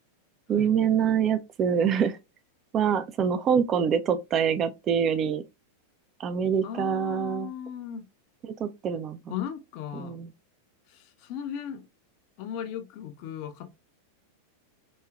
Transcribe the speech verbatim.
有名なやつは、その香港で撮った映画っていうより、アメリあカー、で撮ってるのかあ、な。なんか、うん。その辺、あんまりよく僕分かっ